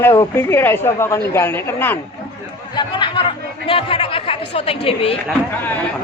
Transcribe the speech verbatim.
Hobi ki ra iso kok ninggalne tenan. Lah kok nak niat agak kesoteng dhewe.